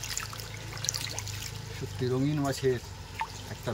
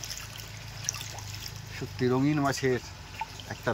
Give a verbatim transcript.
সত্যি রঙিন মাছের একটা